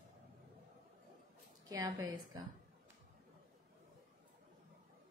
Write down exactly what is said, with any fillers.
Cap है इसका।